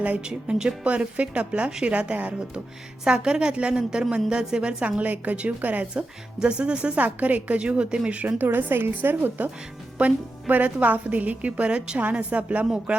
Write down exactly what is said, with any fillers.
घालायची, म्हणजे परफेक्ट आपला शिरा तयार होतो। साखर घातल्यानंतर मंद आचेवर चांगलं एकजीव करायचं। जसं जसं साखर एकजीव होते मिश्रण थोडं सैलसर होतं, पण परत वाफ दिली की परत छान असं आपला मोकळा